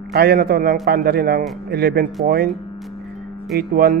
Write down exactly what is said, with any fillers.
Kaya na to ng Panda rin ng eleven point eight one